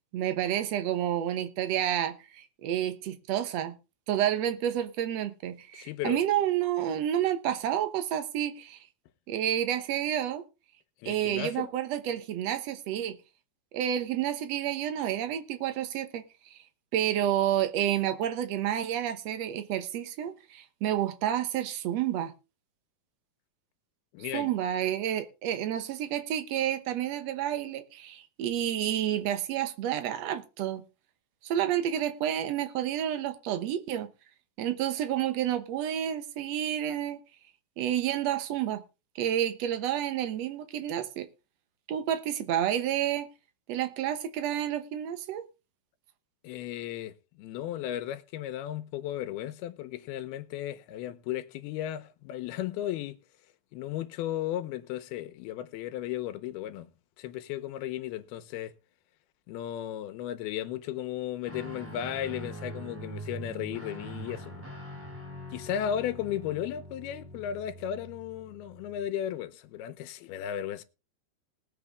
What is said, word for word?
Me parece como una historia eh, chistosa, totalmente sorprendente. Sí, A mí pero no, no, no me han pasado cosas así, eh, gracias a Dios. en el Eh, yo me gimnasio, acuerdo que el gimnasio, sí, el gimnasio que iba yo no era veinticuatro siete, pero eh, me acuerdo que más allá de hacer ejercicio, me gustaba hacer zumba. mira, Zumba, eh, eh, eh, no sé si caché que también es de baile y me hacía sudar harto. Solamente que después me jodieron los tobillos. Entonces como que no pude seguir eh, eh, yendo a Zumba, que, que lo daban en el mismo gimnasio. ¿Tú participabas ahí de, de las clases que daban en los gimnasios? eh, no, la verdad es que me daba un poco de vergüenza porque generalmente habían puras chiquillas bailando y, y no mucho hombre, entonces, y aparte yo era medio gordito, bueno, siempre he sido como rellenito, entonces no, no me atrevía mucho como meterme al baile, pensaba como que me se iban a reír de mí y eso. Quizás ahora con mi polola podría ir, pero la verdad es que ahora no, no, no me daría vergüenza, pero antes sí me daba vergüenza.